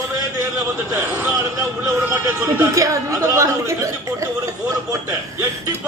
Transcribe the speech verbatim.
நேர்ல வந்துட்டேன் உள்ள விட மாட்டேன்னு சொல்லிட்டாங்க. அதனால போட்டு ஒரு போன் போட்டேன்.